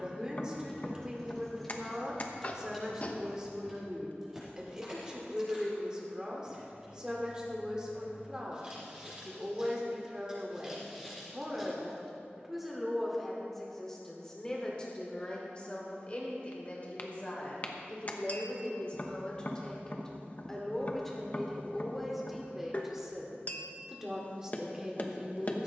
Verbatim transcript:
The wind stood between him and the tower, so much the worse for Nahoon, and if it should wither in his grasp, so much the worse for the flower, it could always be thrown away. Moreover, it was a law of Hadden's existence never to deny himself of anything that he desired, if it lay within his power to take it, a law which had led him always deeper into sin. The darkness that came between Nahoon